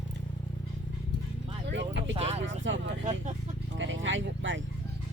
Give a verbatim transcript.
เด็กเอาไปแจกอยู่ซ่อมกันเลยก็ได้ขายหกใบ